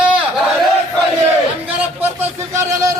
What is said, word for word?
अंगारप्पर तहसील कार्यालय